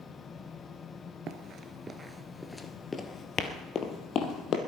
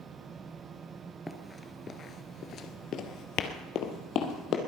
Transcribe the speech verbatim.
(no speech)